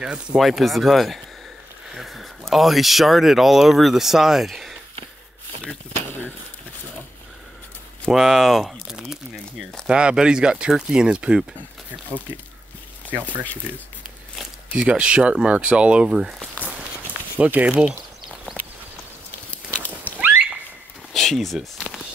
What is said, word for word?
wipe his butt. Oh, he sharded all over the side. There's the feather I saw. Wow. He's been eating in here. Ah, I bet he's got turkey in his poop. Here, poke it. See how fresh it is. He's got sharp marks all over. Look, Abel. Jesus.